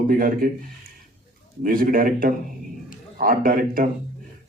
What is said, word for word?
గోపి గారికి, music director, art director,